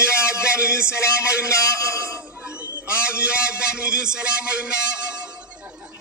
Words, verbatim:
aad baan idin salaamaynaa aad iyo aad baan idin salaamaynaa